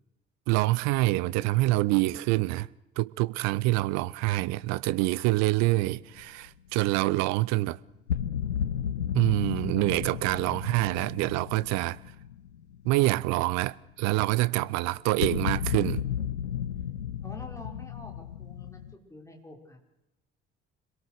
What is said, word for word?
ร้องไห้เนี่ยมันจะทำให้เราดีขึ้นนะทุกๆครั้งที่เราร้องไห้เนี่ยเราจะดีขึ้นเรื่อยๆจนเราร้องจนแบบอืมเหนื่อยกับการร้องไห้แล้วเดี๋ยวเราก็จะไม่อยากร้องแล้วแล้วเราก็จะกลับมารักตัวเองมากขึ้นเพราะว่าเราร้องไม่ออกกับพุงมันจุกอยู่ในอกอ่ะ